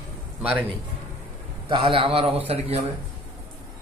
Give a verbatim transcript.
মারেনি, তাহলে আমার অবস্থাটা কি হবে?